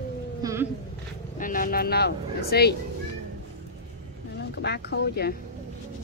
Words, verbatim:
Hmm? No, no, no, no. Let's see. Nó có ba khô chưa?